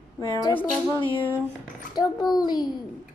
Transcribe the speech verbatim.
Where is W? W.